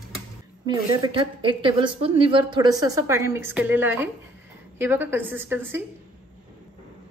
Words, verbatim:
मी एवढ्या पिठात एक टेबलस्पून निवर थोडंसं असं पाणी मिक्स केलेलं आहे. हे बघा कन्सिस्टन्सी.